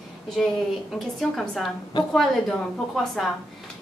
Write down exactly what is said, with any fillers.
J'ai une question comme ça. Pourquoi le don? Pourquoi ça?